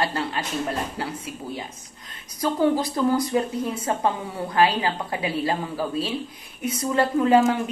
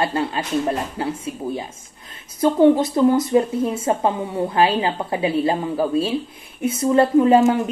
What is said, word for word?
at ng ating balat ng sibuyas. So kung gusto mong swertihin sa pamumuhay, napakadali lamang gawin. Isulat mo lamang